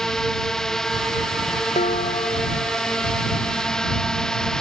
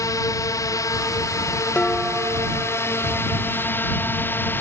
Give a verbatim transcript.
(no speech)